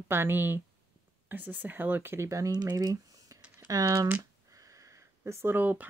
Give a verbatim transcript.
bunny. Is this a Hello Kitty bunny, maybe? Um, this little